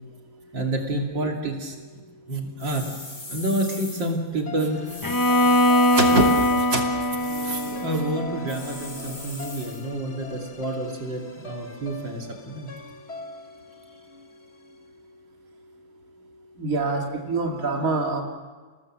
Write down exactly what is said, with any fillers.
and the team politics are. And honestly, some people are more to drama than something movie, and no wonder the squad also get a few fans after that. Yeah, speaking of drama,